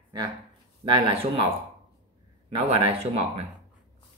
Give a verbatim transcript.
nha. Đây là số một, nối vào đây số một này,